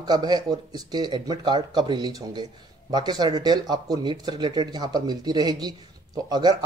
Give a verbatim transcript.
कब है और इसके एडमिट कार्ड कब रिलीज होंगे। बाकी सारी डिटेल आपको नीट से रिलेटेड यहाँ पर मिलती रहेगी। तो अगर